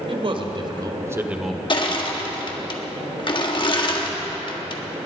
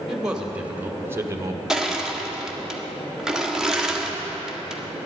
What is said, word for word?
It wasn't difficult, said Demob.